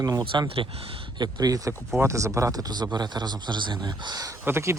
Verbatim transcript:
В центрі, як приїдете купувати, забирати, то заберете разом з резиною. Отакий